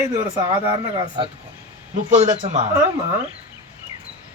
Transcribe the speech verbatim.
இது ஒரு சாதாரண காசு. முப்பது லட்சமா? ஆமா.